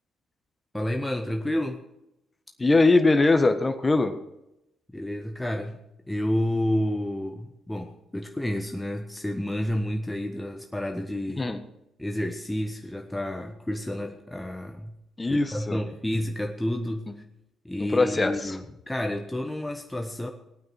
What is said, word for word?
Fala aí, mano, tranquilo? E aí, beleza? Tranquilo? Beleza, cara. Eu. Bom, eu te conheço, né? Você manja muito aí das paradas de Hum, exercício, já tá cursando a, a educação isso, física, tudo. no processo. E, cara, eu tô numa situação.